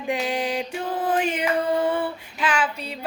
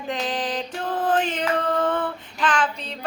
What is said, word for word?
Day to you. Happy birthday.